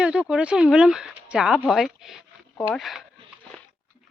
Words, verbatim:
যেহেতু করেছে আমি বললাম যা ভয় কর।